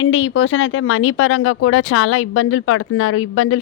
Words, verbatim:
And ఈ person అయితే money పరంగా కూడా చాలా ఇబ్బందులు పడుతున్నారు. ఇబ్బందులు